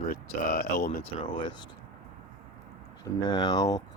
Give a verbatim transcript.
uh, elements in our list. So now